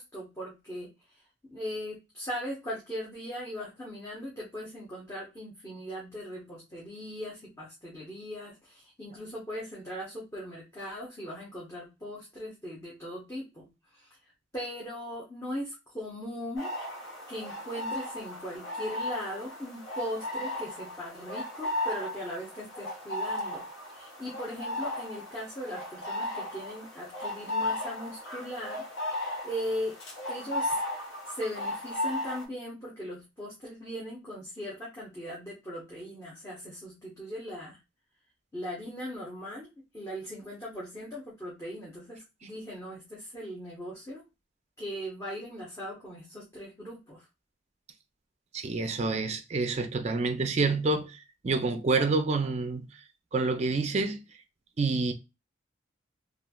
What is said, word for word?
susto porque, eh, sales cualquier día y vas caminando y te puedes encontrar infinidad de reposterías y pastelerías. Incluso puedes entrar a supermercados y vas a encontrar postres de, de todo tipo. Pero no es común que encuentres en cualquier lado un postre que sepa rico, pero que a la vez te estés cuidando. Y por ejemplo, en el caso de las personas que quieren adquirir masa muscular, eh, ellos se benefician también porque los postres vienen con cierta cantidad de proteína, o sea, se sustituye la, la harina normal, la, el cincuenta por ciento por proteína. Entonces dije, no, este es el negocio que va a ir enlazado con estos tres grupos. Sí, eso es, eso es totalmente cierto. Yo concuerdo con, con lo que dices y